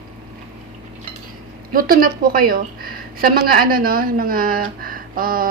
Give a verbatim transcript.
Luto na po kayo. Sa mga ano no, mga uh,